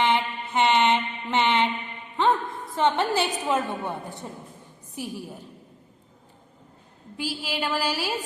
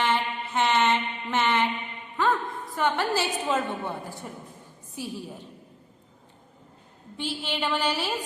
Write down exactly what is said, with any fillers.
cat, hat, mat. हां, सो आपण next word बघू आता. चलो, see here. B A double L is